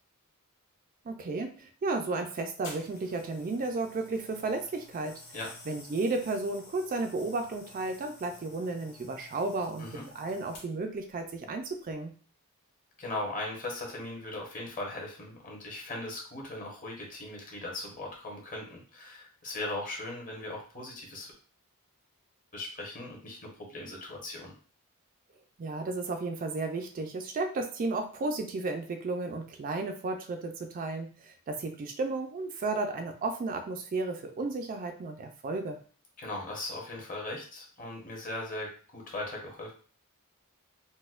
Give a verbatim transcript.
Okay, ja, so ein fester wöchentlicher Termin, der sorgt wirklich für Verlässlichkeit. Ja. Wenn jede Person kurz seine Beobachtung teilt, dann bleibt die Runde nämlich überschaubar und Mhm. gibt allen auch die Möglichkeit, sich einzubringen. Genau, ein fester Termin würde auf jeden Fall helfen und ich fände es gut, wenn auch ruhige Teammitglieder zu Wort kommen könnten. Es wäre auch schön, wenn wir auch Positives besprechen und nicht nur Problemsituationen. Ja, das ist auf jeden Fall sehr wichtig. Es stärkt das Team auch positive Entwicklungen und kleine Fortschritte zu teilen. Das hebt die Stimmung und fördert eine offene Atmosphäre für Unsicherheiten und Erfolge. Genau, das hast du auf jeden Fall recht und mir sehr, sehr gut weitergeholfen.